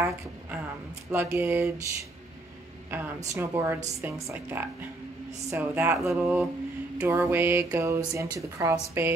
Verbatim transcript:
um, luggage, um, snowboards, things like that. So that little doorway goes into the crawl space.